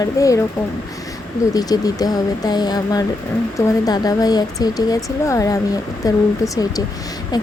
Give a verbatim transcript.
পারবে এরকম দুদিকে দিতে হবে। তাই আমার তোমাদের দাদাভাই এক সাইডে গেছিলো আর আমি তার উল্টো সাইডে